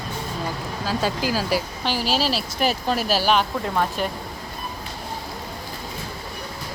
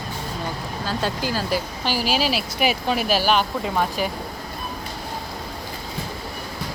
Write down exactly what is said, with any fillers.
Okay ನಾನು ತರ್ಟೀನಂತೆ. ಹಾಂ ಇವನೇನೇನು extra ಎತ್ಕೊಂಡಿದ್ದೆ ಎಲ್ಲ ಹಾಕ್ಬಿಟ್ರಿ ಮಾಚೆ.